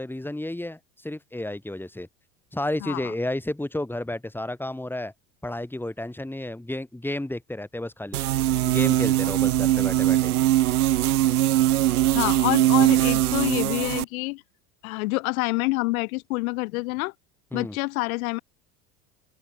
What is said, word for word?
Reason यही है, सिर्फ एआई की वजह से। सारी चीज़ें हाँ। एआई से पूछो, घर बैठे सारा काम हो रहा है, पढ़ाई की कोई टेंशन नहीं है। गे, गेम देखते रहते हैं बस, खाली गेम खेलते रहो बस घर पे बैठे बैठे। हाँ, और और एक तो ये भी है कि अ, जो असाइनमेंट हम बैठ के स्कूल में करते थे ना, हम्म। बच्चे अब सारे असाइनमेंट